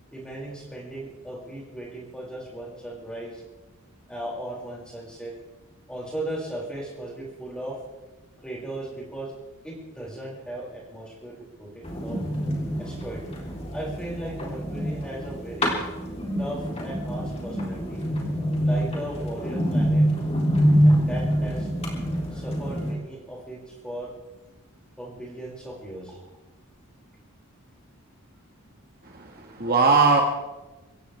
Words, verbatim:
Imagine spending a week waiting for just one sunrise uh, or one sunset. Also, the surface must be full of craters because it doesn't have atmosphere to protect from asteroid. I feel like Mercury has a very tough and harsh personality, like a warrior planet that has suffered many of its for from billions of years. Wow,